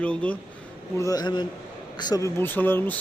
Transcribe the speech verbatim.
oldu. Burada hemen kısa bir bursalarımız